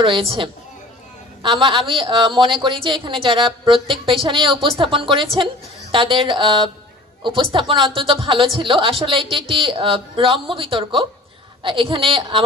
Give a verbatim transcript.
রয়েছে। আমার আমি মনে করি যে এখানে যারা প্রত্যেক পেশা নিয়ে উপস্থাপন করেছেন তাদের উপস্থাপন অত্যন্ত ভালো ছিল। আসলে এটি একটি রম্য বিতর্ক। এখানে